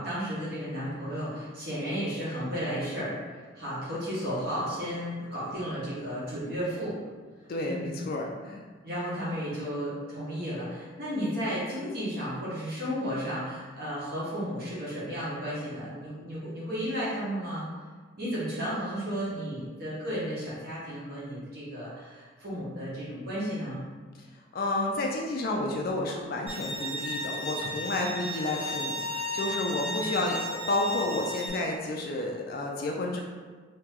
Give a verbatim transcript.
当时的这个男朋友显然也是很会来事儿，哈，投其所好，先搞定了这个准岳父。对，没错儿。然后他们也就同意了。那你在经济上或者是生活上，呃，和父母是个什么样的关系呢？你你会你会依赖他们吗？你怎么权衡说你的个人的小家庭和你的这个父母的这种关系呢？嗯，在经济上我觉得我是完全独立的，我从来不依赖父母，就是我不需要包括我现在就是，呃，结婚之